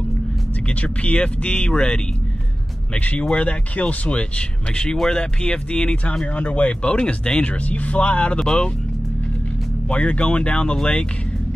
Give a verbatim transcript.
to get your P F D ready. Make sure you wear that kill switch. Make sure you wear that P F D anytime you're underway. Boating is dangerous. You fly out of the boat while you're going down the lake